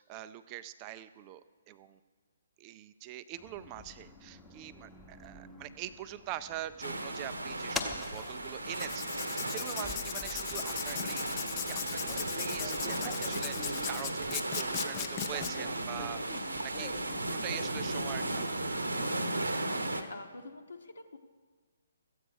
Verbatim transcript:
আ লুকের স্টাইল গুলো এবং এই যে এগুলোর মাঝে কি মান আ মানে এই পর্যন্ত আসার জন্য যে আপনি যে সমস্ত বদলগুলো এনেছেন, সেগুলোর মাঝে কি মানে শুধু আপনার মানে এগুলো কি আপনার নিজে থেকেই এসেছে নাকি আসলে কারো থেকে একটু অনুপ্রাণিত হয়েছেন বা নাকি পুরোটাই আসলে সময়ের খেলা? আ প্রথমত হচ্ছে এটা খুব